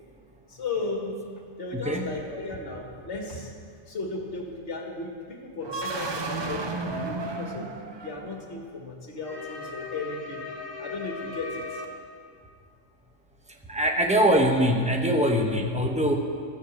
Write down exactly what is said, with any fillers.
So they were just okay. like, oh yeah, now let's. So they, they, they are, people consider them because they are not in for material things or anything. I don't know if you get it. I, I get what you mean. I get what you mean. Although